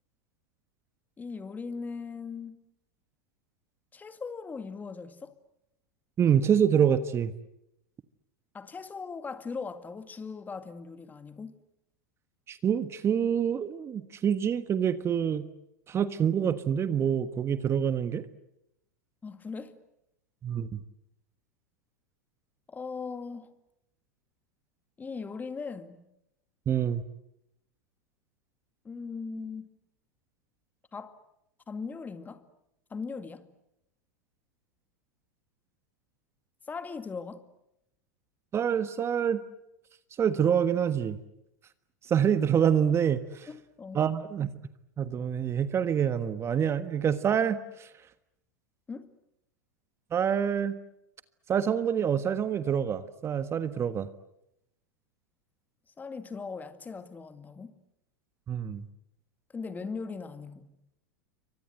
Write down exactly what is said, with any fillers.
이 요리는 채소로 이루어져 있어? 음, 채소 들어갔지. 아, 채소가 들어갔다고? 주가 되는 요리가 아니고? 주, 주, 주지? 근데 그, 다 준 거 같은데? 뭐, 거기 들어가는 게? 아, 그래? 음. 어, 이 요리는, 음. 음, 밥, 밥 요리인가? 밥 요리야? 쌀이 들어가? 쌀, 쌀, 쌀 들어가긴 하지. 쌀이 들어가는데, 어, 아, 아, 너무 헷갈리게 하는 거. 아니야. 그러니까 쌀, 응? 쌀, 쌀 성분이, 어, 쌀 성분이 들어가. 쌀, 쌀이 들어가. 쌀이 들어가고 야채가 들어간다고? 음. 근데 면 요리는 아니고.